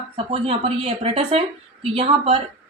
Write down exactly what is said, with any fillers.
suppose यहाँ पर ये एपरेटस है तो यहाँ पर